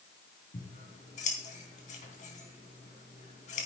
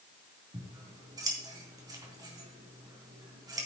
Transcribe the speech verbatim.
(no speech)